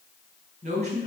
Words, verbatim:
notion